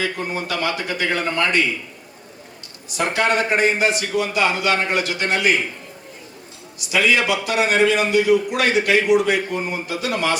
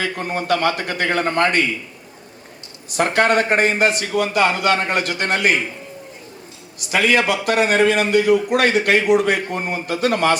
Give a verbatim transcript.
ಅನ್ನುವಂತ ಮಾತುಕತೆಗಳನ್ನು ಮಾಡಿ ಸರ್ಕಾರದ ಕಡೆಯಿಂದ ಸಿಗುವಂತಹ ಅನುದಾನಗಳ ಜೊತೆಯಲ್ಲಿ ಸ್ಥಳೀಯ ಭಕ್ತರ ನೆರವಿನೊಂದಿಗೂ ಕೂಡ ಇದು ಕೈಗೂಡಬೇಕು ಅನ್ನುವಂಥದ್ದು ನಮ್ಮ